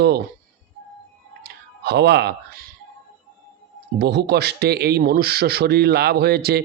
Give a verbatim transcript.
তো হওয়া বহু কষ্টে এই মনুষ্য শরীর লাভ হয়েছে।